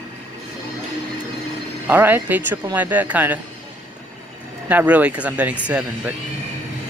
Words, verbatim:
Alright, paid triple my bet, kinda. Not really, because I'm betting seven, but